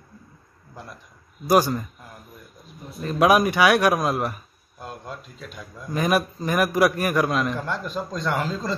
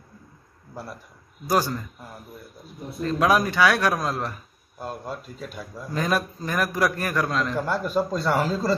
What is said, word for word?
बना था दस में। हाँ दो हजार दस। लेकिन बड़ा निठाए घर बनल बा। हाँ घर ठीक है ठाक बा। मेहनत मेहनत पूरा किए घर बनाने। कमा के सब पैसा हम ही को